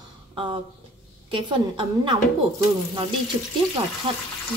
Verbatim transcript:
uh, cái phần ấm nóng của gừng nó đi trực tiếp vào thận,